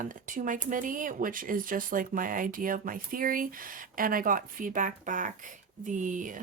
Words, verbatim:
to my committee, which is just like my idea of my theory, and I got feedback back the